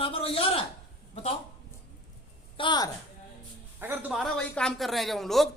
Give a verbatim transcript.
बराबर वही आ रहा है, बताओ कहाँ आ रहा है? अगर दोबारा वही काम कर रहे हैं जब हम लोग